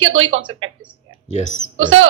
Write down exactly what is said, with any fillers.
या दो ही concept practice किया है। yes, तो yes. सर